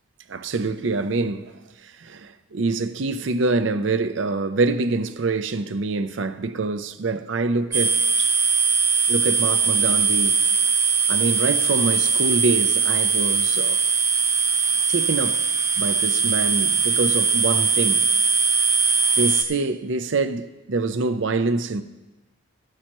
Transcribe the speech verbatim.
Absolutely. I mean, he's a key figure and a very, uh, very big inspiration to me. In fact, because when I look at look at Mahatma Gandhi, I mean, right from my school days, I was uh, taken up by this man because of one thing. They say they said there was no violence in